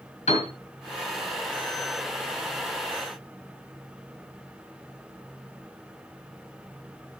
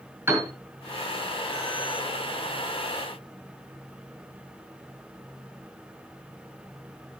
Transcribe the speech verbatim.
(no speech)